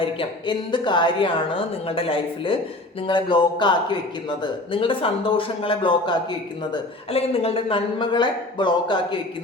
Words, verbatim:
ആയിരിക്കാം. എന്ത് കാര്യമാണ് നിങ്ങളുടെ ലൈഫിൽ നിങ്ങളെ ബ്ലോക്ക് ആക്കി വെക്കുന്നത്, നിങ്ങളുടെ സന്തോഷങ്ങളെ ബ്ലോക്ക് ആക്കി വെക്കുന്നത്, അല്ലെങ്കിൽ നിങ്ങളുടെ നന്മകളെ ബ്ലോക്ക് ആക്കി വെക്കുന്നത്?